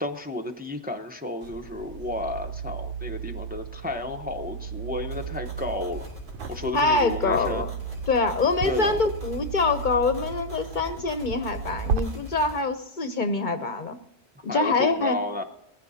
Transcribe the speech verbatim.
当时我的第一感受就是，我操，那个地方真的太阳好足啊，因为它太高了。我说的是那个峨眉山。对啊，峨眉山都不叫高，峨眉山才三千米海拔，你不知道还有四千米海拔了，这还还